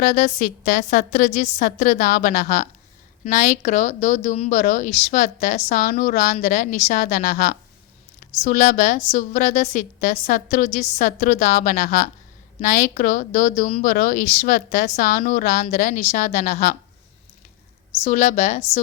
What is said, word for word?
பிரதசித்த சத்ருஜித் சத்ருதாபனஹ நைக்ரோ தோ தும்பரோ இஸ்வத்த சானுராந்திர நிஷாதனஹ சுலப சுவ்ரதசித்த சத்ருஜித் சத்ருதாபனஹ நைக்ரோ தோ தும்பரோ இஸ்வத்த சானுராந்திர நிஷாதனஹ சுலப